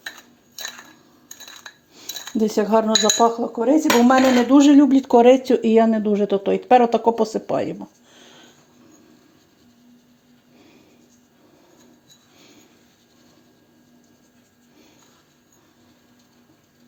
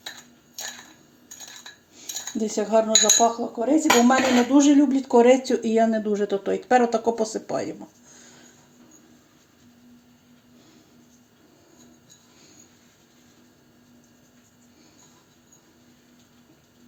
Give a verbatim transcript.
Десь як гарно запахло кориці, бо в мене не дуже люблять корицю і я не дуже то той. Тепер отако посипаємо.